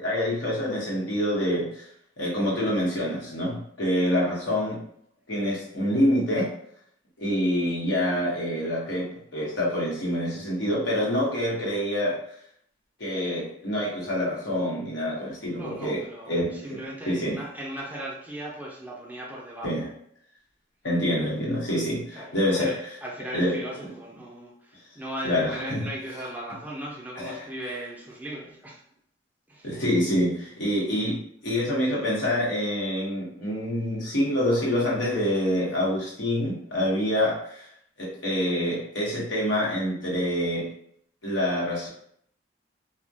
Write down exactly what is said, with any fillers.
Hay, hay dicho eso en el sentido de, eh, como tú lo mencionas, ¿no? Que la razón tienes un límite y ya eh, la fe está por encima en ese sentido, pero no que él creía que no hay que usar la razón ni nada por el estilo, No, no, porque pero él, sí, simplemente en una, sí, en una jerarquía, pues la ponía por debajo. eh, entiendo, entiendo, sí, sí, Claro, debe ser, porque al final es eh, filósofo, no, no va a decir claro. que no, no hay que usar la razón, ¿no? Sino como escribe en sus libros. Sí, sí, y, y, y eso me hizo pensar en un siglo, dos siglos antes de Agustín, había eh, eh, ese tema entre la razón